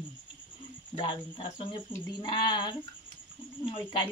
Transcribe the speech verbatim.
দারুণ, তার সঙ্গে পুদিনা আর ওই কারি